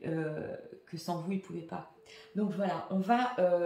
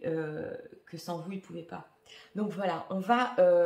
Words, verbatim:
euh, que sans vous, il ne pouvait pas. Donc voilà, on va... Euh,